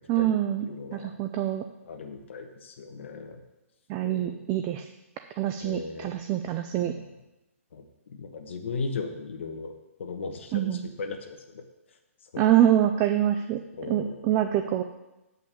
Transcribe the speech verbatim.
うしたりってん、いうのなるがほど。あるみたいですよね。いや、いい、いいです。楽しみ、楽ねしみ、楽しみ。あなんか自分以上にいろいろ子供の時うん。だと心配になっちゃいますよね。そういうああ、わかります。う、うまくこう、